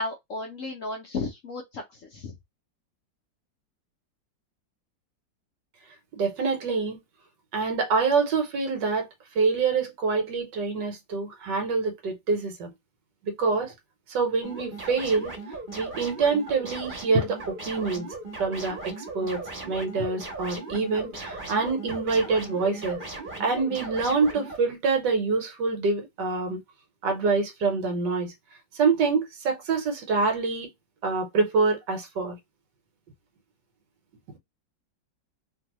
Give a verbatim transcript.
have only known smooth success. Definitely. And I also feel that failure is quietly trained us to handle the criticism. Because so when we fail, we intuitively hear the opinions from the experts, mentors, or even uninvited voices, and we learn to filter the useful div- um, advice from the noise. Something success is rarely uh, preferred as for.